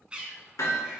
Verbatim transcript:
(no speech)